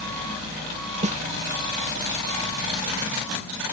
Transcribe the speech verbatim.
(no speech)